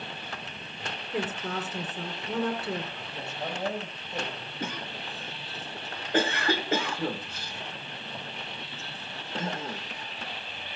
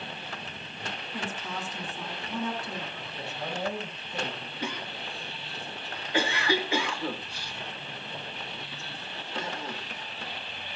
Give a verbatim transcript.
Prince crossed himself, went up to it.